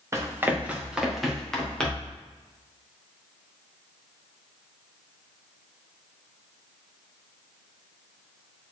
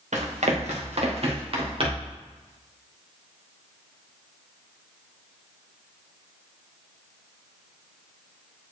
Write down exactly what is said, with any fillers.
(no speech)